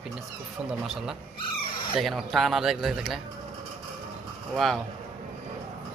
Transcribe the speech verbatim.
Fitness খুব সুন্দর মাশাআল্লাহ। দেখেন আমার টান আর দেখলে দেখলে ওয়াও